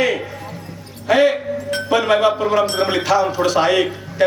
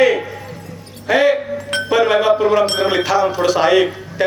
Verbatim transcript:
हे पण बाबा प्रभू रामचंद्र म्हणले थांब थोडंसं ऐक.